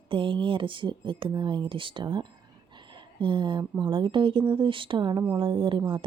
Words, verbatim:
തേങ്ങ അരച്ച് വെക്കുന്നത് ഭയങ്കര ഇഷ്ടമാണ്. മുളകിട്ട് വയ്ക്കുന്നതും ഇഷ്ടമാണ്, മുളക് കറി മാത്രം